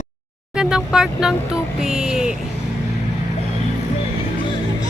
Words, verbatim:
Gandang park ng Tupi.